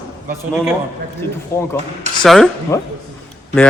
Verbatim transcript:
Va sur non, non, c'est tout froid encore. Sérieux? Ouais. Mais